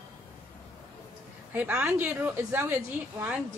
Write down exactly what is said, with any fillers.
هيبقى عندي الزاويه دي وعندي